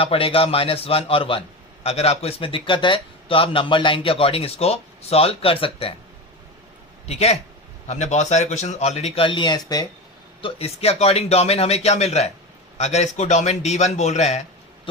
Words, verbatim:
पड़ेगा minus one और one. अगर आपको इसमें दिक्कत है तो आप नंबर लाइन के अकॉर्डिंग इसको सॉल्व कर सकते हैं। ठीक है, हमने बहुत सारे क्वेश्चन ऑलरेडी कर लिए हैं इस पे। तो इसके अकॉर्डिंग डोमेन हमें क्या मिल रहा है, अगर इसको डोमेन डी वन बोल रहे हैं